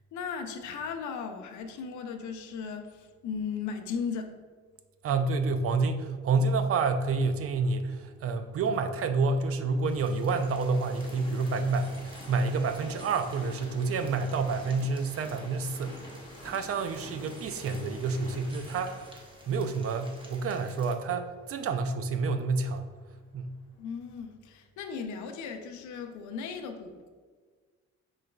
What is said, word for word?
那其他的我还听过的就是，嗯，买金子。啊，对对，黄金，黄金的话可以建议你，呃，不用买太多，就是如果你有一万刀的话，你可以比如百分百买一个百分之二，或者是逐渐买到百分之三、百分之四，它相当于是一个避险的一个属性，就是它没有什么，我个人来说啊，它增长的属性没有那么强，嗯。嗯，那你了解就是国内的股